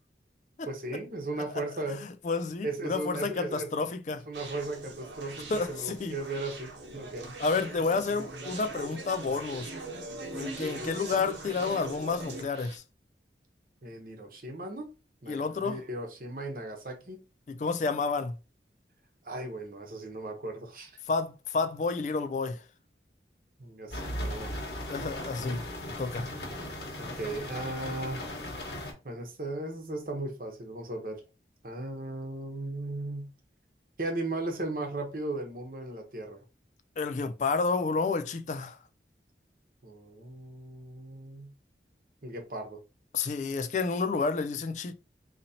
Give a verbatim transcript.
Pues sí, es una fuerza, Pues sí, es, es, una un- fuerza es, es- es- es catastrófica. una fuerza catastrófica si lo Sí. quieres ver así. Ok. A ver, te voy a hacer una pregunta bonus. ¿En qué, en qué lugar tiraron las bombas nucleares? En Hiroshima, ¿no? ¿Y el Naga- otro? Hiroshima y Nagasaki. ¿Y cómo se llamaban? Ay, bueno, eso sí no me acuerdo. Fat, Fat Boy y Little Boy. Ya su madre. Así, te toca. Ok, ah, bueno, este, este está muy fácil, vamos a ver. Ah, ¿qué animal es el más rápido del mundo en la Tierra? El guepardo, bro, el chita. Mm, el guepardo. Sí, es que en unos lugares les dicen chita.